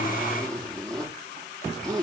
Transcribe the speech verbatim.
(no speech)